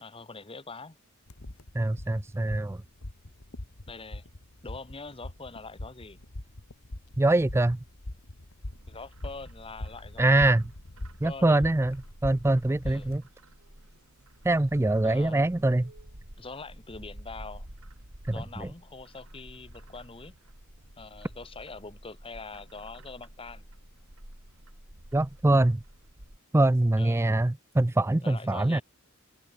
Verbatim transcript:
À thôi con này dễ quá. Sao sao sao? Đây đây. Đố ông nhớ gió phơn là loại gió gì? Gió gì cơ? Gió phơn là loại gió gì? À, gió Phơn á. phơn đấy hả? Phơn phơn tôi biết tôi biết Ừ. tôi biết. Thế ông phải vợ gợi ý đáp Gió án cho tôi đi. gió lạnh từ biển vào, Tôi gió đặc biệt. nóng khô sau khi vượt qua núi, ờ, gió xoáy ở vùng cực hay là gió gió băng tan. Gió phơn. Phơn mà Ừ. nghe. Phơn phởn Là phơn loại gió phởn à. gì?